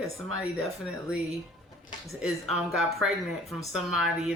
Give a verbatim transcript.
Yeah, somebody definitely is um got pregnant from somebody